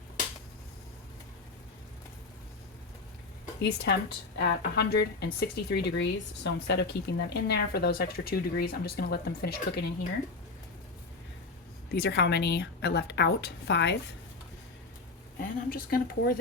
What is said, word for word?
These tempt at one hundred sixty-three degrees, so instead of keeping them in there for those extra two degrees, I'm just going to let them finish cooking in here. These are how many I left out, five. And I'm just going to pour this